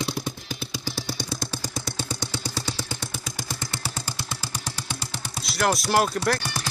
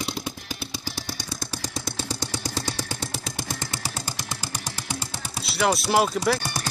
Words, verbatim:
She don't smoke it, baby.